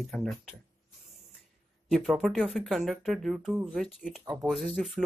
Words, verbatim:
conductor. The property of a conductor due to which it opposes the flow